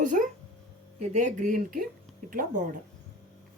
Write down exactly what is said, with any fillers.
రోజు ఇదే గ్రీన్కి ఇట్లా బోర్డర్.